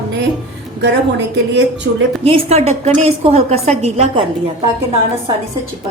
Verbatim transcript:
हमने गर्म होने के लिए चूल्हे, ये इसका ढक्कन है, इसको हल्का सा गीला कर लिया ताकि नान आसानी से चिपक